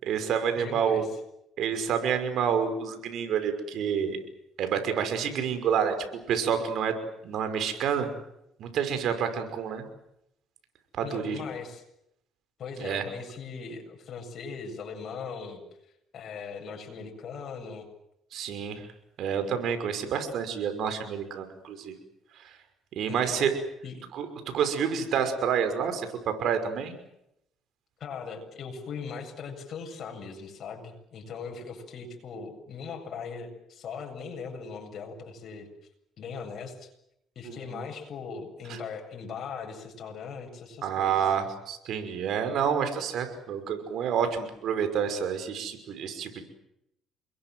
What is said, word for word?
Eles sabem animar Tipo o, isso. eles sabem animar os gringos ali, porque é, vai ter bastante gringo lá, né? Tipo, o pessoal que não é, não é mexicano, muita gente vai pra Cancún, né? Pra Não, turismo. demais. Pois é, eu É, conheci francês, alemão, eh, norte-americano. sim. É, eu também conheci bastante é, norte-americano, inclusive. E mas Nossa, você, tu, e co- tu conseguiu visitar as praias lá? Você foi pra praia também? cara, eu fui mais pra descansar mesmo, sabe? Então eu, eu fiquei, tipo, em uma praia só, nem lembro o nome dela, pra ser bem honesto. E fiquei mais, tipo, em bar, em bares, restaurantes, essas coisas. Ah, entendi. É, não, mas tá certo. O Cancún é ótimo para aproveitar essa, esse tipo, esse tipo